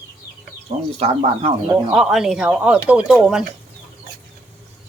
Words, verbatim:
ของอีสานบ้านเฮานี่ล่ะพี่น้องเอาอันนี้เท่าเอาโตโตมัน